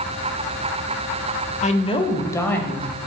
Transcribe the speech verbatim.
I know who died.